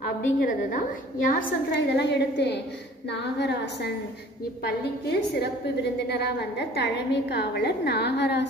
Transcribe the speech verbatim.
அப்படிங்கிறது தான் யார் சொல்கிறா இதெல்லாம் எடுத்து? நாகராசன். இப்பள்ளிக்கு சிறப்பு விருந்தினராக வந்த தலைமை காவலர் நாகராசன்